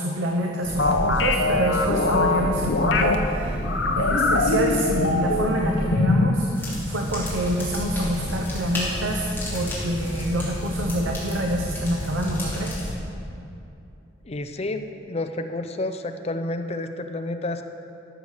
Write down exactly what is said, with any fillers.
O planeta só as pessoas estaban suando. En especial, si la forma en la que llegamos fue porque empezamos a buscar planetas porque los recursos de la Tierra ya se están acabando, ¿no crees? Y sí, los recursos actualmente de este planeta